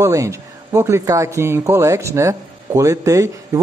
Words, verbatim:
Vou clicar aqui em Collect, né? Coletei e vou